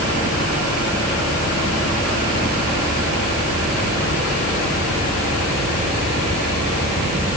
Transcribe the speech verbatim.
(no speech)